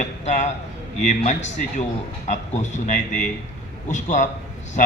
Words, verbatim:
ये मंच से जो आपको सुनाई दे उसको आप